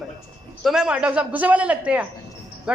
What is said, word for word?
तुम्हें माधव साहब गुस्से वाले लगते हैं?